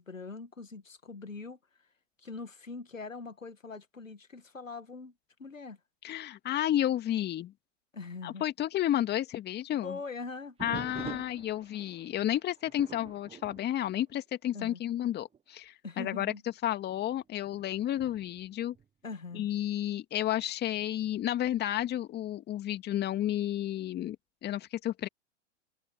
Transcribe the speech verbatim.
brancos e descobriu que no fim que era uma coisa falar de política, eles falavam de mulher. Ai, eu vi. Ah, foi tu que me mandou esse vídeo? Foi, aham. Ai, eu vi. Eu nem prestei atenção, vou te falar bem a real, nem prestei atenção em Aham. quem me mandou. Mas agora que tu falou, eu lembro do vídeo Aham. e eu achei, na verdade, o, o vídeo não me, eu não fiquei surpresa.